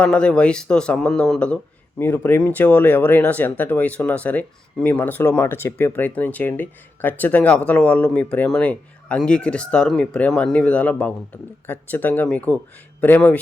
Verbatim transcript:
అన్నది వయసుతో సంబంధం ఉండదు. మీరు ప్రేమించే వాళ్ళు ఎవరైనా ఎంతటి వయసు ఉన్నా సరే మీ మనసులో మాట చెప్పే ప్రయత్నం చేయండి. ఖచ్చితంగా అవతల వాళ్ళు మీ ప్రేమని అంగీకరిస్తారు. మీ ప్రేమ అన్ని విధాలా బాగుంటుంది. ఖచ్చితంగా మీకు ప్రేమ